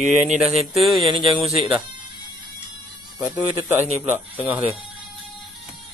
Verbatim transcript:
Yang ni dah center, yang ni jangan usik dah. Lepas tu kita letak sini pula, tengah dia.